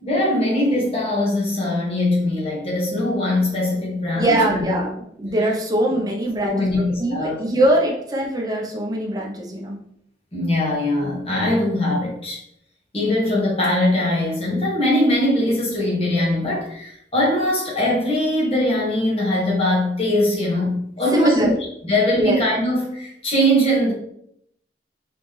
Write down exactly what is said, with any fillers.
There are many pista houses uh, near to me. Like there is no one specific branch. Yeah, yeah. There are so many So branches. many pista Even houses. here itself, there are so many branches, you know. Yeah, yeah, I do have it. Even from the Paradise, and there are many, many places to eat biryani. But almost every biryani in the Hyderabad tastes, you know, almost Similar. similar. There will be Yes. kind of change in